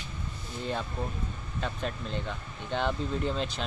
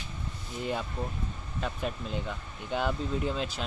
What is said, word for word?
ये आपको टप सेट मिलेगा। ठीक है, अभी वीडियो में अच्छा